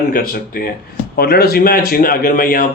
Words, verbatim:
कर सकते हैं। और लेट अस इमेजिन अगर मैं यहाँ